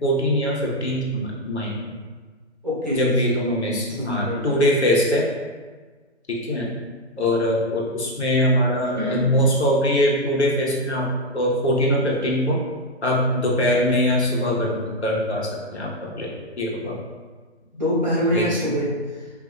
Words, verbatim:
Fourteen या फ़िफ़्टीन्थ म मई को, ओके। जब भी ये दोनों में से हाँ, टू डे फेस्ट है, ठीक है? और और उसमें हमारा मोस्ट प्रोबब्ली ये टू डे फेस्ट में आप अ, फ़ोर्टीन और फ़िफ़्टीन को आप दोपहर में या सुबह कर कर आ सकते हैं आप कर ले ये होगा। दोपहर में या एक सुबह?